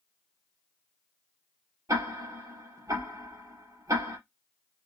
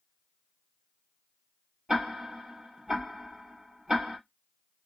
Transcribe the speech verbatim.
(no speech)